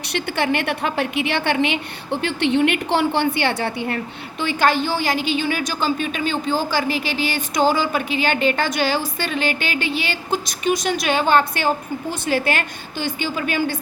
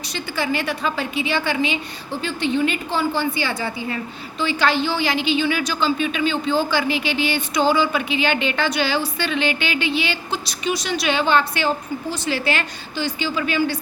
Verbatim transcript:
घोषित करने तथा प्रक्रिया करने उपयुक्त यूनिट कौन कौन सी आ जाती हैं? तो इकाइयों यानी कि यूनिट जो कंप्यूटर में उपयोग करने के लिए स्टोर और प्रक्रिया डेटा जो है उससे रिलेटेड ये कुछ क्वेश्चन जो है वो आपसे पूछ लेते हैं, तो इसके ऊपर भी हम